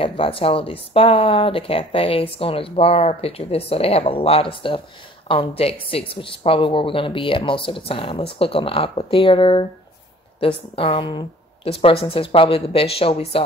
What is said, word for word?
At Vitality Spa, the cafe, Schooner's Bar, picture this. So they have a lot of stuff on deck six, which is probably where we're going to be at most of the time. Let's click on the Aqua Theater. This um this person says probably the best show we saw